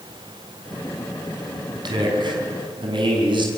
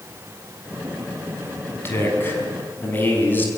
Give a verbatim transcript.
Dick, amazed,